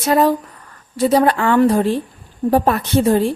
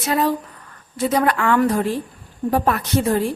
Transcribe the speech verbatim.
এছাড়াও যদি আমরা আম ধরি বা পাখি ধরি,